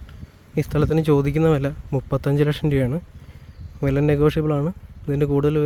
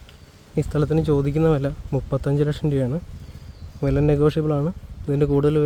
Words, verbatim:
ഈ സ്ഥലത്തിന് ചോദിക്കുന്ന വില മുപ്പത്തഞ്ച് ലക്ഷം രൂപയാണ്. വില നെഗോഷ്യബിളാണ്. ഇതിൻ്റെ കൂടുതൽ